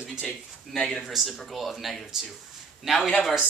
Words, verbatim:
we take negative reciprocal of negative two. Now we have our